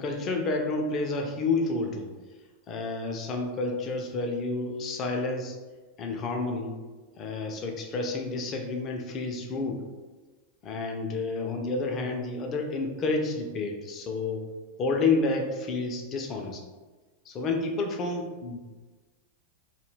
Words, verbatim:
Cultural background plays a huge role too. Uh, some cultures value silence and harmony, uh, so expressing disagreement feels rude. And uh, on the other hand, the other encourage debate, so holding back feels dishonest. So when people from